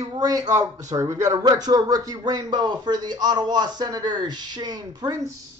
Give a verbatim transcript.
rain, uh, sorry, we've got a retro rookie rainbow for the Ottawa Senators, Shane Prince.